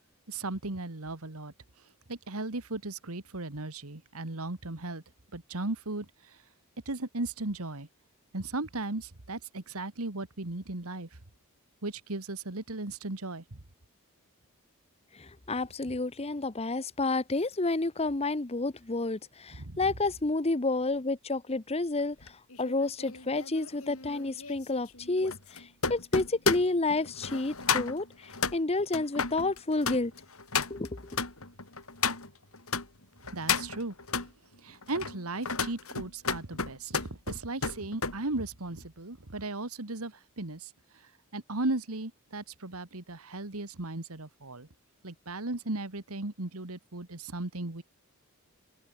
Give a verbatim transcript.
is something I love a lot. Like healthy food is great for energy and long term health, but junk food, it is an instant joy. And sometimes that's exactly what we need in life, which gives us a little instant joy. Absolutely, and the best part is when you combine both worlds, like a smoothie bowl with chocolate drizzle or roasted veggies with a tiny sprinkle of cheese. It's basically life's cheat code, indulgence without full guilt. That's true. And life cheat codes are the best. It's like saying, I am responsible, but I also deserve happiness. And honestly, that's probably the healthiest mindset of all. Like balance in everything, included food, is something we